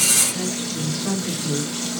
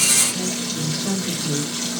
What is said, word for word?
has been confiscated.